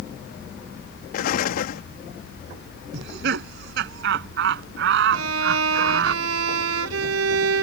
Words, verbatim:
(no speech)